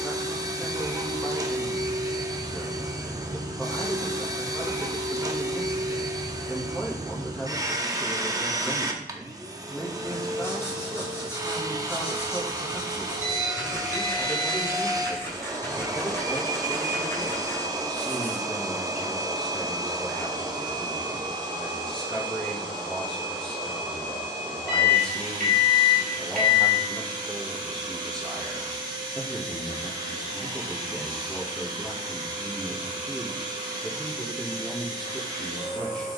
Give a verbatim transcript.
Discovery of philosophers, violence needs, at all times much further as we desire. Everything that happens possible today is also black and green and food, but he would have been beyond description of flesh.